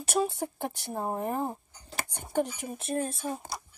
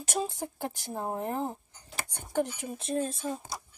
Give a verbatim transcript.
청색 같이 나와요. 색깔이 좀 진해서